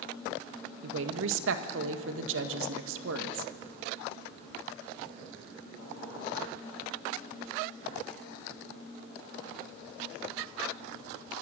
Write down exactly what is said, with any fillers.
He waited respectfully for the judge's next words.